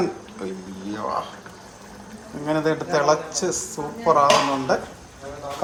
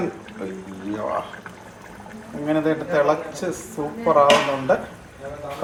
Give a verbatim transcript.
അയ്യോ, ഇങ്ങനെ തിളച്ച് സൂപ്പർ ആവുന്നുണ്ട്.